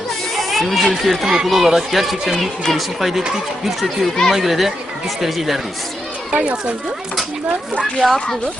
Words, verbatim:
Sivrice İlköğretim Okulu olarak gerçekten büyük bir gelişim kaydettik. Birçok köy okuluna göre de üç derece ilerideyiz. Ben yapıldı. Bunlar cevap bulur.